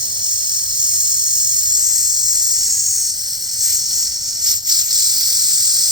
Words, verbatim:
(no speech)